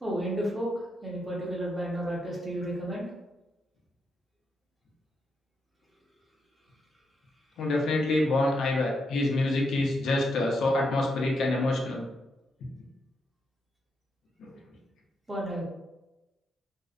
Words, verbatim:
So, indie folk, any particular band or artist you recommend? Definitely Bon Iver. His music is just uh, so atmospheric and emotional. Bon Iver.